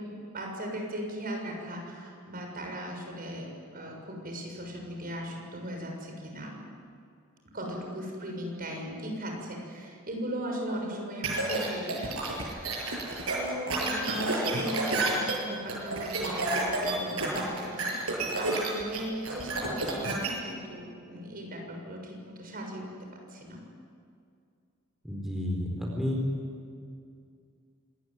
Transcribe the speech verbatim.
বাচ্চাদের যে খেয়াল রাখা বা তারা আসলে আ খুব বেশি সোশ্যাল মিডিয়ায় আসক্ত হয়ে যাচ্ছে কিনা, কতটুকু স্ক্রিনিং টাইম, কি খাচ্ছে, এগুলো আসলে অনেক সময় আমি খেয়াল করি না। তো আমার কাছে মনে হয় যে ব্যাপারটা হচ্ছে আমি চেষ্টা করছি কিন্তু উম এই ব্যাপারগুলো ঠিকমতো সাজিয়ে উঠতে পারছি না। জি, আপনি